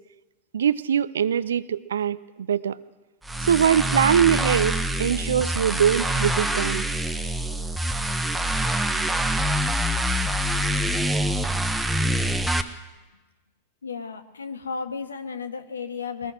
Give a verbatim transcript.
gives you energy to act better. So while planning ahead ensures you don't disappoint. Yeah, and hobbies are another area where